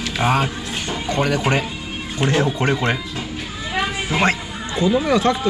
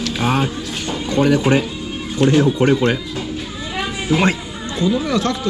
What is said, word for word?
あーこれでこれこれよこれこれうまい。この目をさっきと